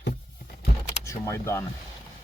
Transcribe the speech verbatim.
що майдани.